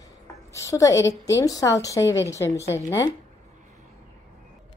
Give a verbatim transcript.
Suda erittiğim salçayı vereceğim üzerine.